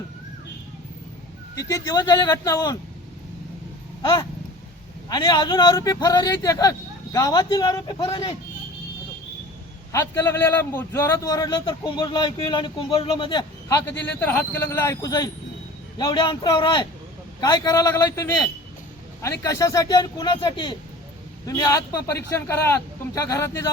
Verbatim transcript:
किती दिवस झाले घटना होऊन, हा आणि अजून आरोपी फरारी आहेत. एका गावातील आरोपी फरारी आहेत. हातकलंगल्याला जोरात ओरडलं तर कुंभोजला ऐकू येईल आणि कुंभोजला मध्ये हाक दिले तर हातकलंगला ऐकू जाईल. एवढ्या अंतरावर आहे. काय करायला लागलाय तुम्ही आणि कशासाठी आणि कुणासाठी? तुम्ही आत्मपरीक्षण करा. तुमच्या घरातली